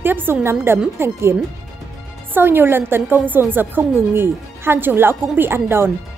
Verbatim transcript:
tiếp dùng nắm đấm, thanh kiếm. Sau nhiều lần tấn công dồn dập không ngừng nghỉ, Hàn trưởng lão cũng bị ăn đòn.